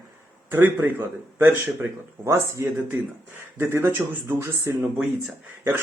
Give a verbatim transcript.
Три приклади. Перший приклад. У вас є дитина. Дитина чогось дуже сильно боїться. Якщо